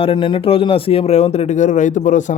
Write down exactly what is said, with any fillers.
మరి నిన్నటి రోజున సీఎం రేవంత్ రెడ్డి గారు రైతు భరోసా